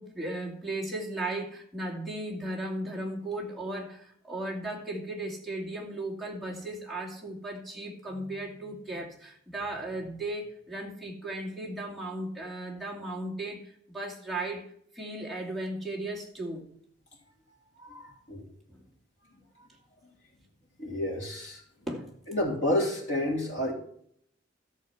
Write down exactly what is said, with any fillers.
uh, places like Nadi, Dharam, Dharamkot, or or the cricket stadium. Local buses are super cheap compared to cabs. The uh, they run frequently. The mount uh, the mountain bus ride feel adventurous too. Yes. And the bus stands are